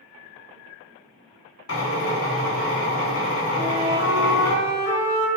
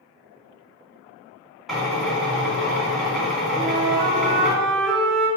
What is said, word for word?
(no speech)